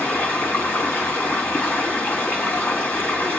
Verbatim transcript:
(no speech)